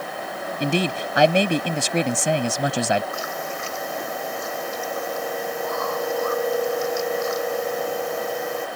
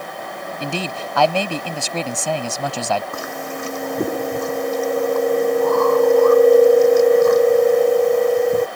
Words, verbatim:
Indeed, I may be indiscreet in saying as much as I'd...